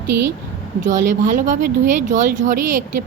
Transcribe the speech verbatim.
টি জলে ভালোভাবে ধুয়ে জল ঝরিয়ে একটি